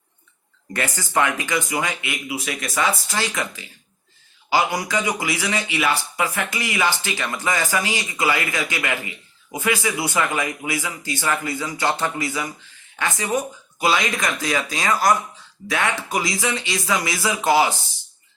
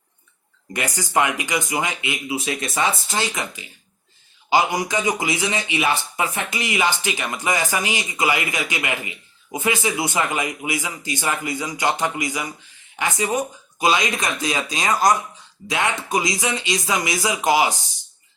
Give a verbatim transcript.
gases particles जो है एक दूसरे के साथ स्ट्राइक करते हैं और उनका जो कोलिजन है इलास्ट परफेक्टली इलास्टिक है, मतलब ऐसा नहीं है कि कोलाइड करके बैठ गए, वो फिर से दूसरा कोलिजन, तीसरा कोलिजन, चौथा कोलिजन, ऐसे वो कोलाइड करते जाते हैं और that collision is the major cause